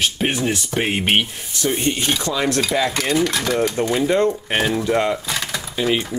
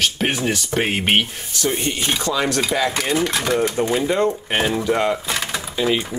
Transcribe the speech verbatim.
business, baby. So he, he climbs it back in the, the window, and uh, and he